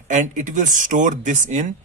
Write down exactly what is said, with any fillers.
and it will store this in